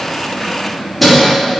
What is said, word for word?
(no speech)